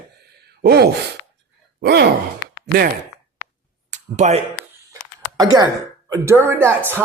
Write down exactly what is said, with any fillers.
Oof. Oh, man. But again, during that time,